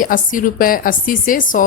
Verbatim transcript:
अस्सी रुपये अस्सी से सौ